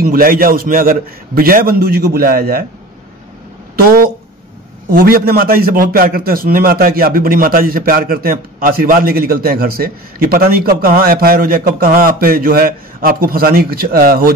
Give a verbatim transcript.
बुलाई जाए, उसमें अगर विजय बंधु जी को बुलाया जाए तो वो भी अपने माताजी से बहुत प्यार करते हैं। सुनने में आता है कि आप भी बड़ी माताजी से प्यार करते हैं, आशीर्वाद लेके निकलते हैं घर से कि पता नहीं कब कहां एफ आई आर हो जाए, कब कहां आप पे जो है आपको फंसाने हो